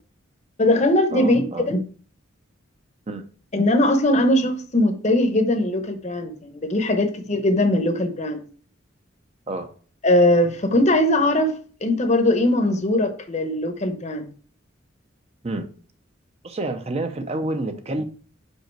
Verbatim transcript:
فدخلنا في اه ديبيت اه كده، مم. ان انا اصلا انا شخص متجه جدا للوكال براندز، يعني بجيب حاجات كتير جدا من لوكال براندز. اه أه فكنت عايزه اعرف انت برضو ايه منظورك لللوكال براند. مم. بص يعني خلينا في الأول نتكلم